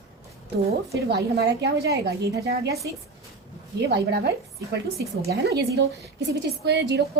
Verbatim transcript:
तो फिर y हमारा क्या हो जाएगा, ये इधर जा गया सिक्स, ये y बराबर इक्वल टू सिक्स हो गया है ना। ये जीरो किसी भी चीज को जीरो को